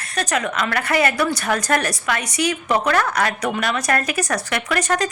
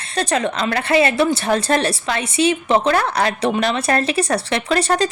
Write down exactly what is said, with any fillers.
তো চলো আমরা খাই একদম ঝাল ঝাল স্পাইসি পকোড়া, আর তোমরা আমার চ্যানেলটিকে সাবস্ক্রাইব করে সাথে